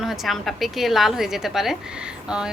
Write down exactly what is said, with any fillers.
মনে হচ্ছে আমটা পেকে লাল হয়ে যেতে পারে।